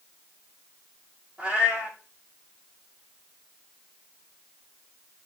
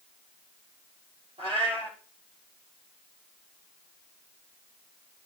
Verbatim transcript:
(no speech)